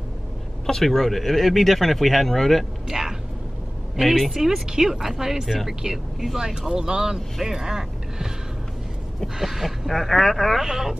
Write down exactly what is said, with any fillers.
Plus, we rode it. It'd be different if we hadn't rode it. Yeah. Maybe. He was cute. I thought he was yeah. super cute. He's like, hold on.